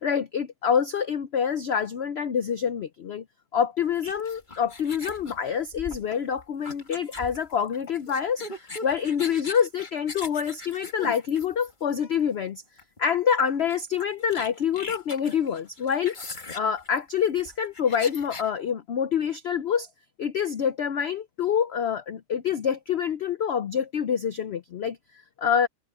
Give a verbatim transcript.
right? It also impairs judgment and decision making. Like optimism optimism bias is well documented as a cognitive bias, where individuals they tend to overestimate the likelihood of positive events and they underestimate the likelihood of negative ones. While uh, actually this can provide mo- uh, im- motivational boost, it is determined to uh, it is detrimental to objective decision making. Like uh,